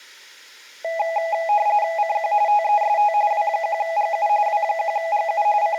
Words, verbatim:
(no speech)